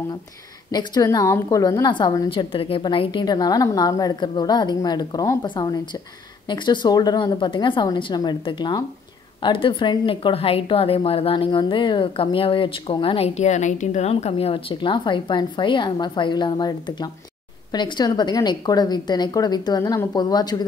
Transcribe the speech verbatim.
Next வந்து ஆம்கோல் வந்து நான் செவன் இன்ச் எடுத்திருக்கேன். இப்போ நைட்டின்றனால நம்ம நார்மலாக எடுக்கிறதோட அதிகமாக எடுக்கிறோம். இப்போ செவன் இன்ச். நெக்ஸ்ட்டு ஷோல்டரும் வந்து பார்த்திங்கன்னா செவன் இன்ச் நம்ம எடுத்துக்கலாம். அடுத்து ஃப்ரண்ட் நெக்கோட ஹைட்டும் அதே மாதிரி தான். நீங்கள் வந்து கம்மியாகவே வச்சுக்கோங்க. நைட்டியாக நைட்டின்றனால நம்ம கம்மியாக வச்சுக்கலாம். ஃபைவ் பாயிண்ட் ஃபைவ் அந்த மாதிரி ஃபைவ்ல அந்த மாதிரி எடுத்துக்கலாம். இப்போ நெக்ஸ்ட் வந்து பார்த்திங்கன்னா நெக்கோட வித்து நெக்கோட வித்து வந்து நம்ம பொதுவாக சுடி